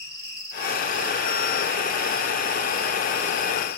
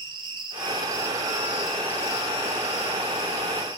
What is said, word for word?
(no speech)